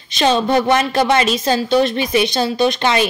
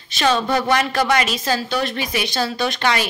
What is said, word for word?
श. भगवान कबाडी, संतोष भिसे, संतोष काळे.